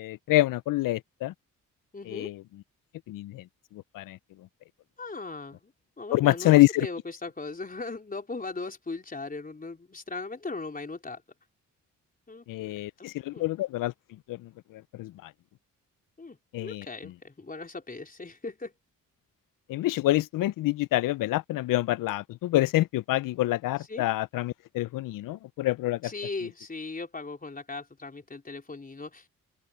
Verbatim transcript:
Ehm, crea una colletta, Mh-mh. ehm, e quindi niente, si può fare anche con PayPal. Ah, no vabbè, non Formazione la di sapevo servizi. questa cosa. Dopo vado a spulciare, non non stranamente non l'ho mai notata. Mh, ho Ehm, sì, detto: sì, l'ho "Mh". l'ho notata l'altro giorno per per sbaglio. Mh, okay, Ehm okay, buono a sapersi. E invece quali strumenti digitali vabbè, l'app ne abbiamo parlato. Tu per esempio paghi con la Sì. carta tramite il telefonino, oppure proprio la carta Sì, fisica? sì, io pago con la carta tramite il telefonino.